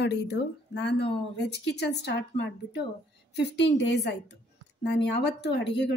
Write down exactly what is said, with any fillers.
ನೋಡಿ, ಇದು ನಾನು ವೆಜ್ ಕಿಚನ್ ಸ್ಟಾರ್ಟ್ ಮಾಡಿಬಿಟ್ಟು ಫಿಫ್ಟೀನ್ ಡೇಸ್ ಆಯಿತು. ನಾನು ಯಾವತ್ತೂ ಅಡುಗೆಗಳು